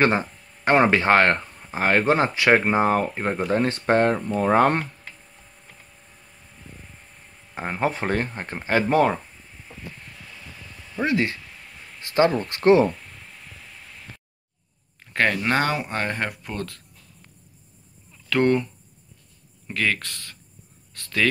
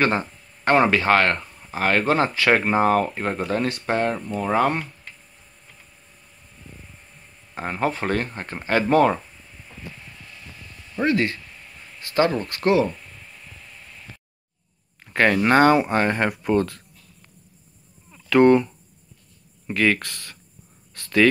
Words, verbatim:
gonna I wanna be higher. I'm gonna check now if I got any spare more RAM, and hopefully I can add more. Already start looks cool. Okay, now I have put two gigs stick.